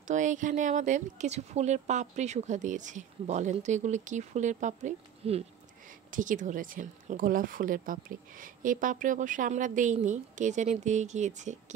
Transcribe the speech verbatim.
তো এইখানে আমাদের কিছু ফুলের পাপড়ি শুকা দিয়েছে। বলেন তো এগুলো কি ফুলের পাপড়ি? হুম ঠিকই ধরেছেন, গোলাপ ফুলের পাপড়ি। এই পাপড়ি অবশ্য আমরা দেইনি, কে জানি দিয়ে গিয়েছে।